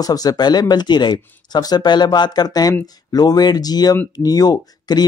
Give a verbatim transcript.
सबसे पहले मिलती रही। सबसे पहले बात करते हैं Lovat G M neo cream